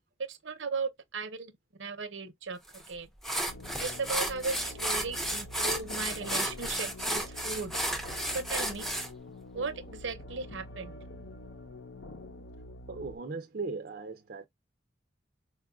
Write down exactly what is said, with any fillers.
It's not about I will never eat junk again. It's about I will slowly improve my relationship with food. So tell me, what exactly happened? Oh, honestly, I started